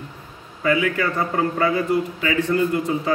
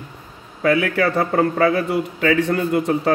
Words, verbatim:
पहले क्या था, परंपरागत जो ट्रेडिशनल जो चलता